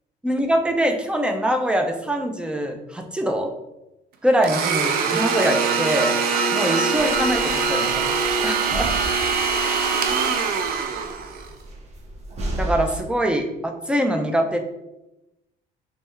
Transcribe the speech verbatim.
ね、苦手で、去年名古屋でさんじゅうはちどぐらいの日に名古屋行って、もう一生行かないと思っちゃいました。だからすごい暑いの苦手